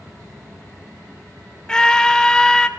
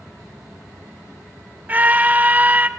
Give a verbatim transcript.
(no speech)